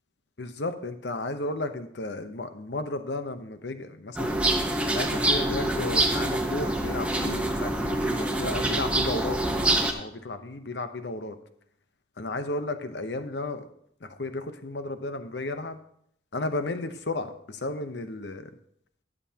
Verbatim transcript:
بالظبط. انت عايز اقول لك، انت الم- المضرب ده، انا لما باجي مثلا لعبت فيه هناك في اتحاد الكوره بنلعب فيه ساعات كتير وبتاع، وبنلعب بيه دورات يعني. هو بيطلع بيه بيلعب بيه دورات. انا عايز اقول لك الايام اللي انا اخويا بياخد فيه المضرب ده، لما باجي العب انا بمل بسرعه بسبب ان ال-